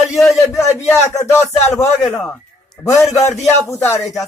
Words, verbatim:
जे बियाह के दस साल भ गेल हन भरि घर धिया पुता रहे